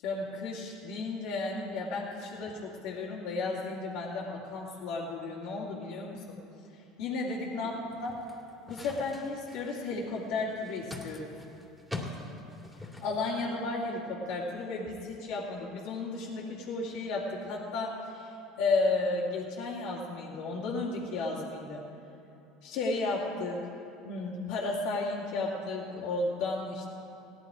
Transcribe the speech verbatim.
Canım kış deyince yani ya ben kışı da çok seviyorum da yaz deyince bende akan sular duruyor. Ne oldu biliyor musun? Yine dedik ne yapalım? Bu sefer ne istiyoruz? Helikopter turu istiyoruz. Alanya'da var helikopter turu ve biz hiç yapmadık. Biz onun dışındaki çoğu şeyi yaptık. Hatta ee, geçen yaz mıydı? Ondan önceki yaz mıydı? Şey yaptık. Hmm, parasailing yaptık. Oradan işte